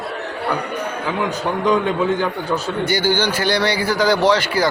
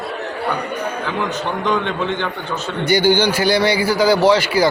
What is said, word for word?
এমন সন্দেহ হলে বলি যে আপনার যশোরে যে দুজন ছেলে মেয়ে কিছু তাদের বয়স কিরকম?